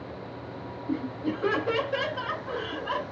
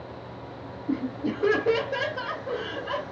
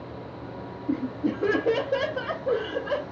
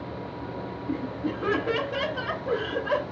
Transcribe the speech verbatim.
(no speech)